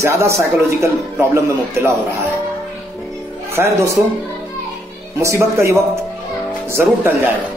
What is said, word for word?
ज्यादा psychological problem में मुब्तला हो रहा है। खैर दोस्तों, मुसीबत का ये वक्त जरूर टल जाएगा।